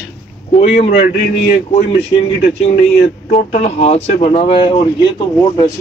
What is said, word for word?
कोई एम्ब्रॉयडरी नहीं है, कोई मशीन की टचिंग नहीं है, टोटल हाथ से बना हुआ है। और ये तो वो ड्रेस